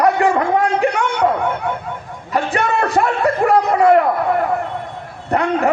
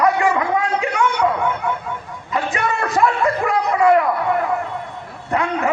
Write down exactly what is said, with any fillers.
आज जो भगवान के नाम पर हजारों साल तक गुलाम बनाया, धन